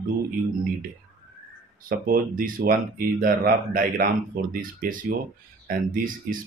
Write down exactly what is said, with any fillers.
do you need? Suppose this one is the rough diagram for this patio and this is